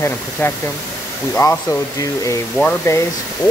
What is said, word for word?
and protect them. We also do a water base